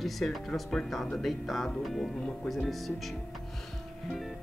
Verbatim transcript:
de ser transportada deitado ou alguma coisa nesse sentido.